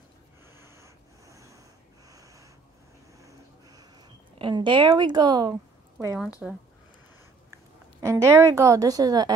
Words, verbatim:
And there we go. Wait, one second. And there we go. This is a